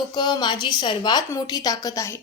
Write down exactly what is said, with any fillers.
लोक माझी सर्वात मोठी ताकद आहे.